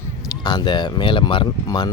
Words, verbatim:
அந்த மேலே மண் மண்